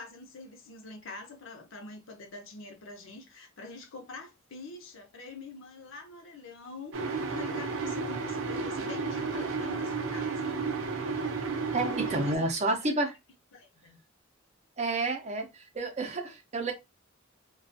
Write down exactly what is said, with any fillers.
fazendo servicinhos lá em casa para a mãe poder dar dinheiro pra gente, pra gente comprar ficha pra eu e minha irmã lá no Orelhão. É, então, era só assim, pra... é, é, eu, eu, eu lembro.